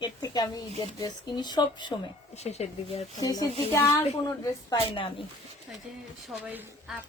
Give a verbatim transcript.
এর থেকে আমি ঈদের ড্রেস কিনি সব সময়, শেষের দিকে শেষের দিকে আর কোনো ড্রেস পাই না আমি। সবাই